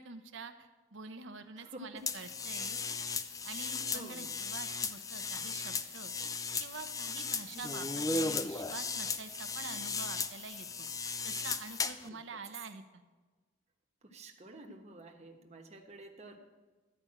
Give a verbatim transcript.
तुमच्या बोलण्यावरूनच मला कळतंय आणि बघा जेव्हा असं होतं काही शब्द किंवा काही भाषा वापरण्याचा विश्वास नसायचा पण अनुभव आपल्याला येतो, तसा अनुभव तुम्हाला आला आहे का? पुष्कळ अनुभव आहेत माझ्याकडे तर